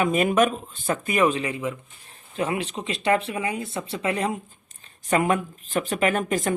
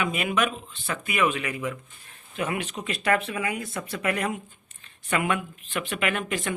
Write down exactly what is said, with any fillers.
Main verb, शक्ति या auxiliary verb. तो हम इसको किस टाइप से बनाएंगे? सबसे पहले हम संबंध सबसे पहले हम प्रेजेंट